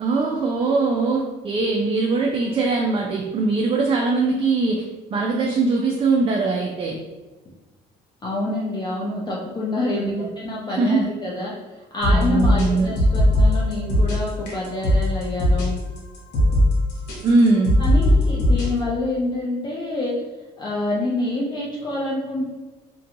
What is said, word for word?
ఓహో! ఓకే. మీరు గూడా టీచరే అనమాట. ఇప్పుడు మీరు గూడా చాలా మందికి మార్గదర్శనం చూపిస్తూ ఉంటారు అయితే. అవునండి. అవును. తప్పకుండా ఎందుకంటే నా పనే అది కదా! ఆయన అవునవును. మార్గదర్శకత్వంలో నేను కూడా ఒక ఉపాధ్యాయురాలయ్యాను. హ్మ్. కానీ దీనివల్ల ఏంటంటే ఆహ్, నేనేం నేర్చుకోవాలనుకుంటున్నానో